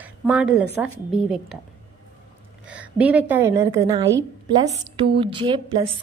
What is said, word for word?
Modulus of B vector. B vector என்ன இருக்குதுன்னா ஐ plus two J plus